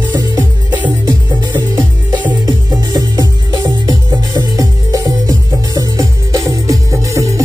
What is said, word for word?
(no speech)